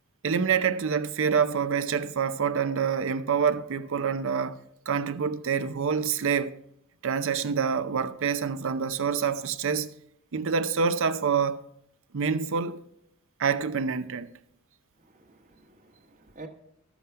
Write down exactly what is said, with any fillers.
eliminated to that fear of uh, wasted effort and uh, empower people and uh, contribute their whole slave transaction the workplace and from the source of stress into that source of uh, meaningful occupant.